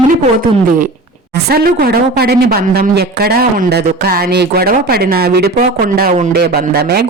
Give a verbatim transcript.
మిగిలిపోతుంది. అసలు గొడవ పడని బంధం ఎక్కడా ఉండదు, కానీ గొడవ పడినా విడిపోకుండా ఉండే బంధమే